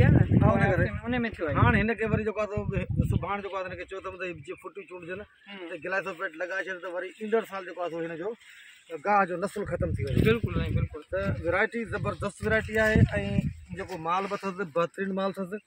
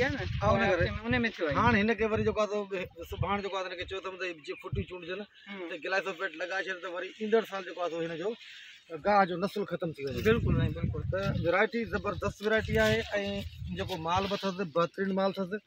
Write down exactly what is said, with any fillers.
उन करे उन में थियो हां हिन के वरी जो का तो सुभाण जो का ने के चो त जे फुटी चूंड जे न ते ग्लाइफोसेट लगा छे त वरी इंदर साल जो का तो हिन जो गाह जो नस्ल खत्म थी वई बिल्कुल नहीं बिल्कुल त वैरायटी जबरदस्त वैरायटी है ए जो को माल बथस बेहतरीन माल थस